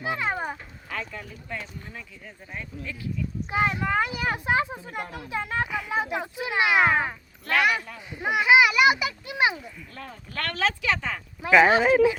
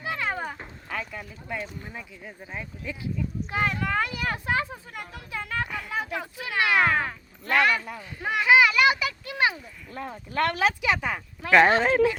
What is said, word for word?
करावं ऐकायला पाहिजे म्हणा की गजर ऐकू दे काय नाही सासू सुना तुमच्या नाकाला लावतात चुना लावा लावा हा लावतात की मग लावा लावलाच की आता काय राहिले